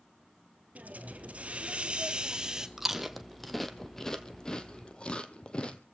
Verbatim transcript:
(no speech)